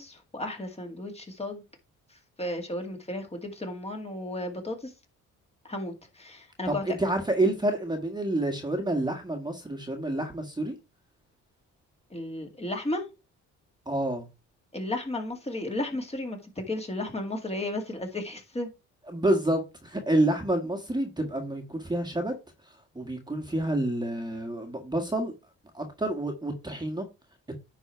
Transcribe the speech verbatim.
واحلى سندوتش صاج في شاورما فراخ ودبس رمان وبطاطس، هموت. انا طب جوعت انت قوي. عارفه ايه الفرق ما بين الشاورما اللحمه المصري وشاورما اللحمه السوري؟ اللحمه اه اللحمه المصري، اللحمه السوري ما بتتاكلش، اللحمه المصري هي بس الاساس. بالظبط. اللحمه المصري بتبقى اما يكون فيها شبت، وبيكون فيها البصل اكتر و- والطحينه.